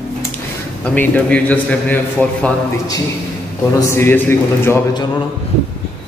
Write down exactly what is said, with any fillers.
আমি interview just এমনি for fun দিচ্ছি, কোনো সিরিয়াসলি কোনো জবের জন্য না।